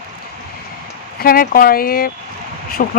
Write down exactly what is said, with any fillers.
এখানে কড়াইয়ে শুকনো